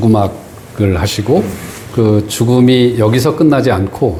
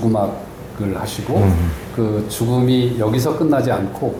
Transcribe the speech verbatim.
음악을 하시고 음. 그 죽음이 여기서 끝나지 않고